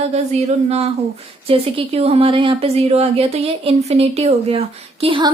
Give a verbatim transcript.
अगर जीरो ना हो, जैसे कि क्यू हमारे यहाँ पे जीरो आ गया तो ये इन्फिनिटी हो गया कि हम